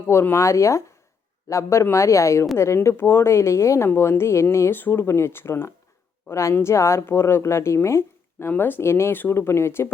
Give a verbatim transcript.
ஒரு மாதிரியா லப்பர் மாதிரி ஆயிரும். இந்த ரெண்டு போடையிலேயே நம்ம வந்து எண்ணெயை சூடு பண்ணி வச்சுக்கிறோம். ஒரு அஞ்சு ஆறு போடுறதுக்குள்ளாட்டியுமே நம்ம எண்ணெயை சூடு பண்ணி வச்சு